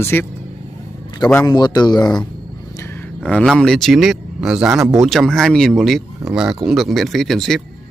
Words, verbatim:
Ship các bác mua từ năm đến chín lít, giá là bốn trăm hai mươi nghìn một lít và cũng được miễn phí tiền ship.